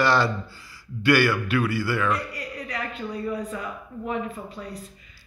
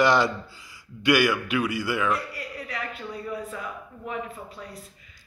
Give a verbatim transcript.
bad day of duty there. It, it actually was a wonderful place.